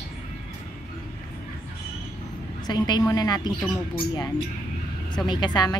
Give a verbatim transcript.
So, hintayin muna nating tumubo yan. So, may kasama